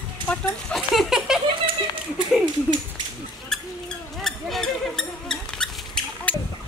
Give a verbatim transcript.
Potong.